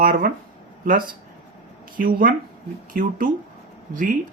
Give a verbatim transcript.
R one plus Q one Q two V